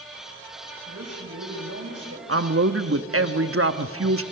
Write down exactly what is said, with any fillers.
I'm loaded with every drop of fuel.